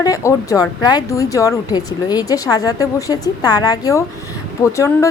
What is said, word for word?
ওর জ্বর প্রায় দুই জ্বর উঠেছিল। এই যে সাজাতে বসেছি তার আগেও প্রচণ্ড